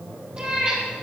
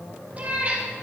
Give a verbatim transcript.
(no speech)